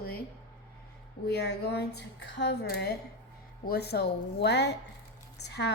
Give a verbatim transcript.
We are going to cover it with a wet towel.